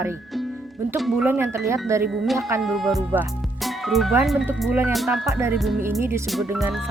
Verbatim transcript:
hari. Bentuk bulan yang terlihat dari bumi akan berubah-ubah. Perubahan bentuk bulan yang tampak dari bumi ini disebut dengan